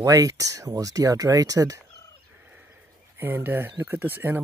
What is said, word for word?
Weight was dehydrated, and uh, look at this animal.